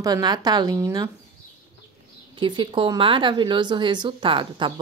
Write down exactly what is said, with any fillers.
natalina, que ficou maravilhoso o resultado, tá bom?